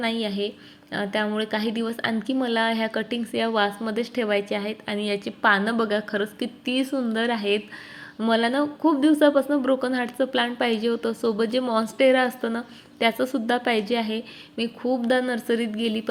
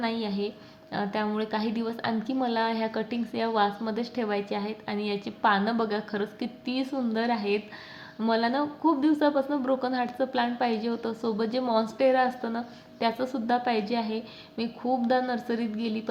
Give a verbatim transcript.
नाही आहे, त्यामुळे काही दिवस आणखी मला ह्या कटिंग्स या वासमध्येच ठेवायचे आहेत. आणि याची पानं बघा खरंच किती सुंदर आहेत. मला ना खूप दिवसापासून ब्रोकन हार्टचं प्लांट पाहिजे होतं, सोबत जे मॉन्स्टेरा असतं ना त्याचंसुद्धा पाहिजे आहे. मी खूपदा नर्सरीत गेली